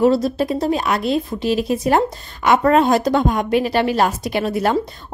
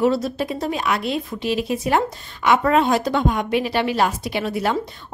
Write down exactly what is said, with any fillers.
গরুর দুধটা কিন্তু আমি আগেই ফুটিয়ে রেখেছিলাম। আপনারা হয়তো বা ভাববেন এটা আমি লাস্টে কেন দিলাম।